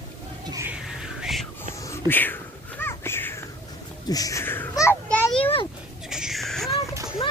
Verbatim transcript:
Look, Daddy, look.